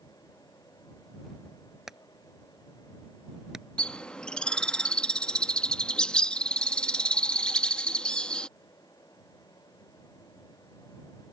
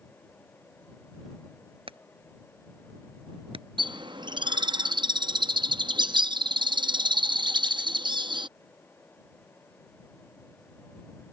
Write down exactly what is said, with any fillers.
(no speech)